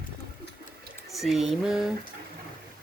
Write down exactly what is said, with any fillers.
สี่มือ